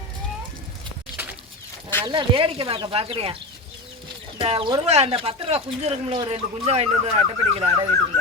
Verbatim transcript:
நல்லா வேடிக்கை பார்க்க பார்க்குறேன். இந்த ஒரு ரூபா அந்த பத்து ரூபா குஞ்சு இருக்கும்ல, ஒரு ரெண்டு குஞ்சு வாங்கிட்டு வந்து அட்டை பிடிக்கிற அடை வீட்டுக்குள்ள